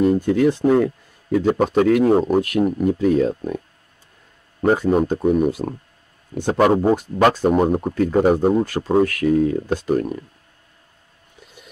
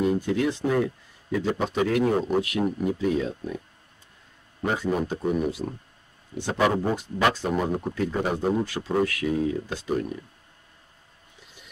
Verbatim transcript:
интересные и для повторения очень неприятные. Нахрен он такой нужен? За пару баксов можно купить гораздо лучше, проще и достойнее.